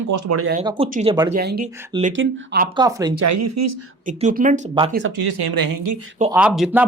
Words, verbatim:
Cost बढ़ जाएगा, कुछ चीज़ें बढ़ जाएंगी, लेकिन आपका फ्रेंचाइजी फीस, इक्विपमेंट्स, बाकी सब चीज़ें सेम रहेंगी। तो आप जितना